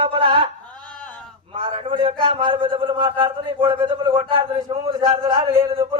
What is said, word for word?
మా రెండు యొక్క మాల పెద్దపులు మాట్లాడుతున్నాయి కూడా పెద్దపులు కొట్టాడుతున్నాయి శివములు శారదలు లేదు